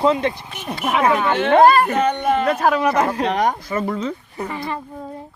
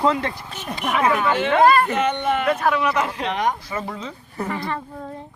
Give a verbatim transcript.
phone দেখছি ছাড়ো না তাহলে ছাড়ো না তাহলে বলবি